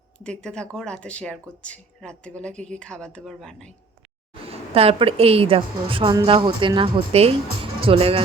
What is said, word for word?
দেখতে থাকো, রাতে শেয়ার করছি রাত্রিবেলা কী কী খাবার দাবার বানাই। তারপর এই দেখো সন্ধ্যা হতে না হতেই চলে গেল